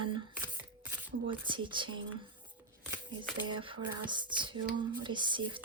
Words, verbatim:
What teaching is there for us to receive